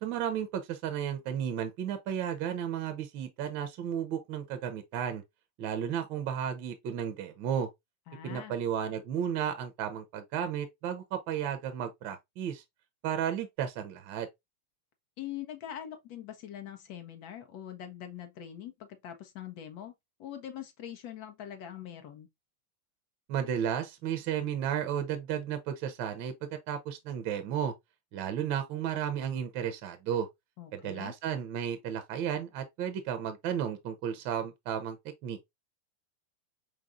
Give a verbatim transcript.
Sa maraming pagsasanayang taniman, pinapayagan ng mga bisita na sumubok ng kagamitan, lalo na kung bahagi ito ng demo. Ah, Ipinapaliwanag muna ang tamang paggamit bago ka payagang mag-practice para ligtas ang lahat. eh, nag-aalok din ba sila ng seminar o dagdag na training pagkatapos ng demo? O demonstration lang talaga ang meron? Madalas, may seminar o dagdag na pagsasanay pagkatapos ng demo, lalo na kung marami ang interesado. Okay. Kadalasan, may talakayan at pwede kang magtanong tungkol sa tamang teknik.